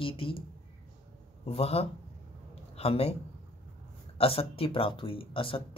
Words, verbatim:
की थी वह हमें असत्य प्राप्त हुई। असत्य